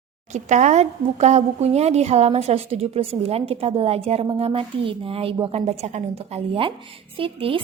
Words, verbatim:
Kita buka bukunya di halaman seratus tujuh puluh sembilan, kita belajar mengamati. Nah, Ibu akan bacakan untuk kalian. Siti